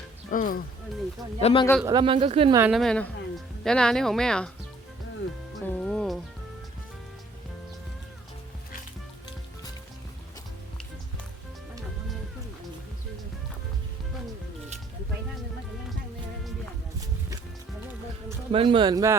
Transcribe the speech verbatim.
เออแล้วมันก็แล้วมันก็ขึ้นมานะแม่เนาะยะนางนี่ของแม่เหรอโอ้มันเหมือนแบบ